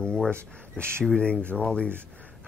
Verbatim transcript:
Wars, the shootings, and all these